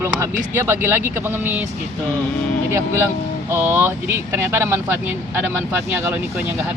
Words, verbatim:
belum habis dia bagi lagi ke pengemis gitu. Hmm. Jadi aku bilang, oh jadi ternyata ada manfaatnya, ada manfaatnya kalau ini kuenya nggak